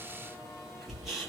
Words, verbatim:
(no speech)